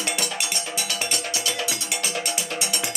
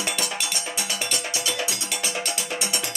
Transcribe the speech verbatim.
(no speech)